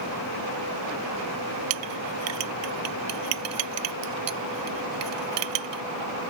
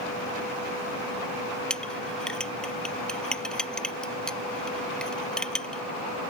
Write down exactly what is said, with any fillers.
(no speech)